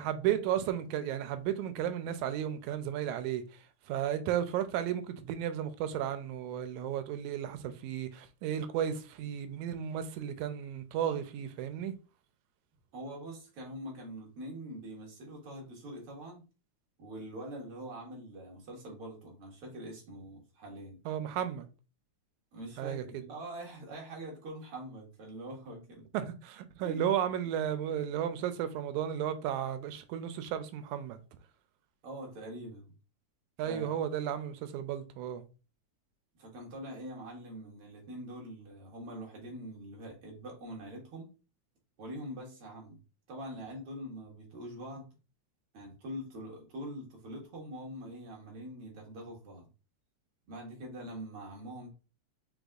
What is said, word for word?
حبيته اصلا من كل... يعني حبيته من كلام الناس عليه ومن كلام زمايلي عليه. فانت لو اتفرجت عليه ممكن تديني نبذه مختصره عنه، اللي هو تقول لي ايه اللي حصل فيه، ايه الكويس فيه، مين الممثل اللي كان طاغي فيه، فاهمني؟ هو بص، كان هما كانوا اتنين بيمثلوا، طه الدسوقي طبعا، والولد اللي هو عامل مسلسل بالطو، انا مش فاكر اسمه حاليا. اه محمد. مش حاجه فاكر، كده. اه اي ح- اي حاجه تكون محمد، فاللي هو كده. اللي هو عامل اللي هو مسلسل في رمضان اللي هو بتاع كل نص الشعب اسمه محمد. اه تقريبا. ف... ايوه هو ده اللي عامل مسلسل بالطو اه. فكان طالع ايه يا معلم، ان الاتنين دول هما الوحيدين اللي بق- اتبقوا من عيلتهم، وليهم بس عم. طبعا العيال دول ما بيتقوش بعض، يعني طول طول طول طفولتهم وهم ايه عمالين يدغدغوا في بعض. بعد كده لما عمهم